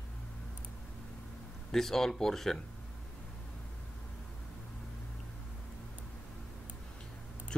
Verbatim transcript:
this all portion.